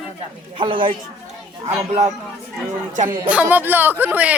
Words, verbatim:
Hello guys, I'm a vlog channel. I'm a vlog.